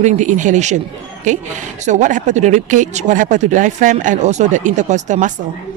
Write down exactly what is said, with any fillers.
during the inhalation. Okay, so what happened to the rib cage, what happened to the diaphragm, and also the intercostal muscle.